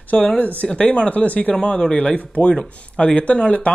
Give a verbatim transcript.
So அதனால் தேய்மானத்தில் சீக்கிரமாக அதோடைய லைஃப் போயிடும். அது எத்தனை நாள்